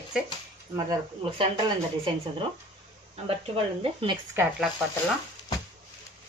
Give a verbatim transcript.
வச்சு இந்த மாதிரி தான் இருக்கும். உங்களுக்கு சென்டரில் இந்த டிசைன்ஸ் வந்துடும். நம்பர் டுவெல் வந்து நெக்ஸ்ட் கேட்லாக் பார்த்துடலாம்.